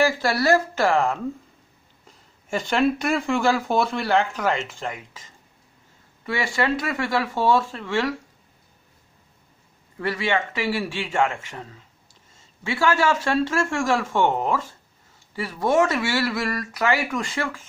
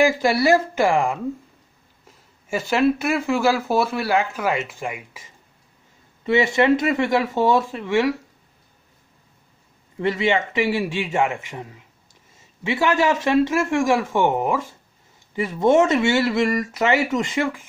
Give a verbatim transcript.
take the left turn, a centrifugal force will act right side. So a centrifugal force will, will be acting in this direction. Because of centrifugal force, this board wheel will try to shift